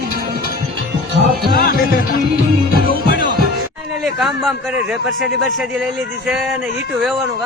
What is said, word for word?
કામ બામ કરે છે, પરસેડી બરસેડી લઈ લીધી છે અને ઈટું વેવાનું